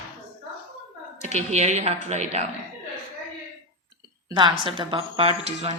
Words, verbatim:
Okay, here you have to write down the answer of the above part, which is one